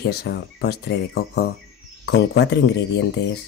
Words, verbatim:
Delicioso postre de coco con cuatro ingredientes